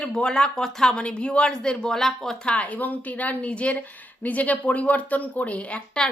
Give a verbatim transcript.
বলা কথা মানে ভিউয়ার্সদের বলা কথা এবং টিনার নিজের নিজেকে পরিবর্তন করে একটা